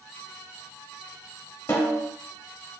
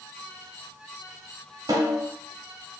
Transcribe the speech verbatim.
(no speech)